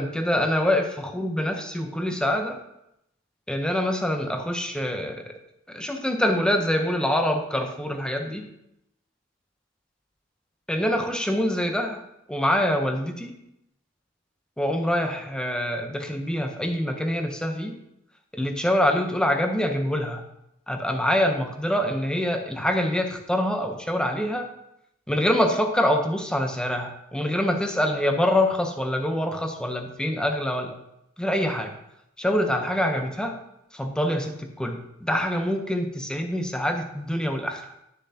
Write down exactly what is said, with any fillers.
كده أنا واقف فخور بنفسي وكل سعادة إن أنا مثلا أخش. شفت أنت المولات زي مول العرب، كارفور، الحاجات دي، إن أنا أخش مول زي ده ومعايا والدتي وأقوم رايح آه، داخل بيها في أي مكان هي نفسها فيه، اللي تشاور عليه وتقول عجبني أجيبه لها. أبقى معايا المقدرة إن هي الحاجة اللي هي تختارها أو تشاور عليها من غير ما تفكر أو تبص على سعرها، ومن غير ما تسأل هي بره أرخص ولا جوه أرخص ولا فين أغلى، ولا من غير أي حاجة. شاورت على حاجة عجبتها، اتفضلي يا ست الكل. ده حاجة ممكن تسعدني سعادة الدنيا والآخرة.